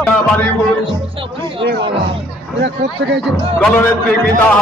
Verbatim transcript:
দলনেত্রী Gita